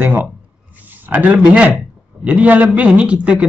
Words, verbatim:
Tengok. Ada lebih kan? Jadi yang lebih ni kita kena